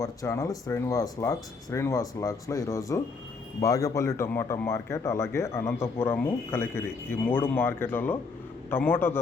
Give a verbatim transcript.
our channel Srinivas lakhs Srinivas లాక్స్లో ఈరోజు Bagepalli tomato market అలాగే అనంతపురము కలికిరి ఈ మూడు మార్కెట్లలో టమోటా